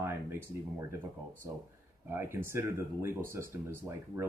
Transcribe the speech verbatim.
time makes it even more difficult. So uh, I consider that the legal system is like really